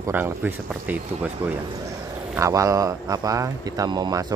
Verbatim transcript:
kurang lebih seperti itu bosku ya. Awal apa kita mau masuk